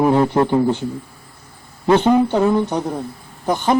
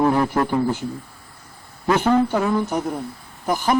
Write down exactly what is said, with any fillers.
했던 것입니다. 예수님 따르는 자들은 다 한